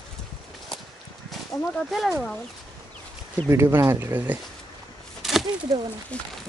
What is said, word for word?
Omar कते लगवाओ? ये video बना रहे थे। किस वीडियो बनाते?